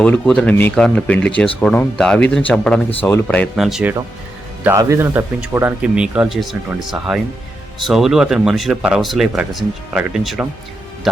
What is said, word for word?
సౌలు కూతురిని మీకాలును పెండ్లి చేసుకోవడం, దావీదుని చంపడానికి సౌలు ప్రయత్నాలు చేయడం, దావీదును తప్పించుకోవడానికి మీకాలు చేసినటువంటి సహాయం, సౌలు అతని మనుషుల పరవశులై ప్రకటించడం,